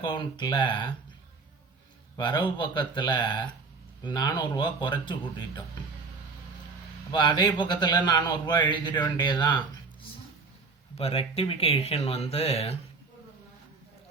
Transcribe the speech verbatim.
அக்கௌண்ட்டில் வரவு பக்கத்தில் நானூறுரூவா குறைச்சி கூட்டிட்டோம். அப்போ அதே பக்கத்தில் நானூறுரூவா எழுதிட வேண்டியதுதான். இப்போ ரெக்டிஃபிகேஷன் வந்து